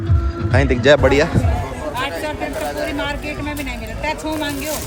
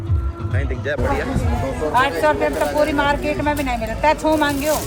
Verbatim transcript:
कहीं दिख जाए बढ़िया। आठ सौ रुपये तो पूरी मार्केट में भी नहीं मिलता है। छो मांगियो